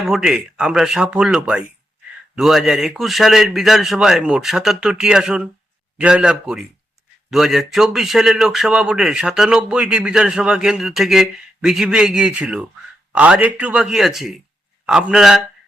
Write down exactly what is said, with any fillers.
ভোটে আমরা সাফল্য পাই। দু হাজার একুশ সালের বিধানসভায় মোট সাতাত্তরটি আসন জয়লাভ করি। দু হাজার চব্বিশ সালের লোকসভা ভোটে সাতানব্বইটি বিধানসভা কেন্দ্র থেকে বিজেপি এগিয়েছিল, আর একটু বাকি আছে। আপনারা